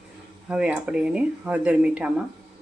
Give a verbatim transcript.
હવે આપણે એને હળદર મીઠામાં